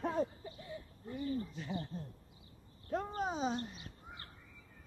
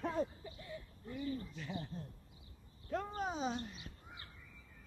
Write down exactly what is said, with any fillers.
Come on.